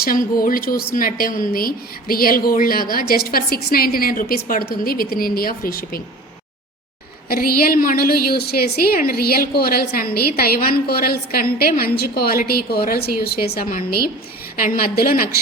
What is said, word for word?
కొంచెం గోల్డ్ చూస్తున్నట్టే ఉంది, real gold లాగా. Just for six ninety nine rupees పడుతుంది with in India free shipping. Real మణులు యూజ్ చేసి అండ్ రియల్ కోరల్స్ అండి. తైవాన్ కోరల్స్ కంటే మంచి క్వాలిటీ కోరల్స్ యూజ్ చేసామండి. అండ్ మధ్యలో నక్ష